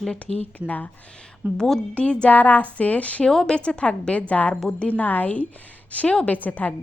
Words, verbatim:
আসলে ঠিক না। বুদ্ধি যার আছে সেও বেঁচে থাকবে, যার বুদ্ধি নাই সেও বেঁচে থাকবে।